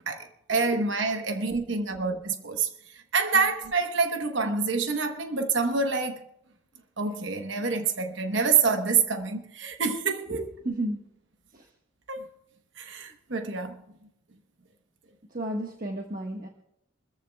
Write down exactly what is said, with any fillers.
I, I admire everything about this post. And that felt like a true conversation happening, but some were like, okay, never expected, never saw this coming. But yeah. So I have this friend of mine.